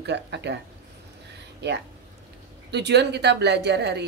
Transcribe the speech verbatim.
juga ada. Ya, tujuan kita belajar hari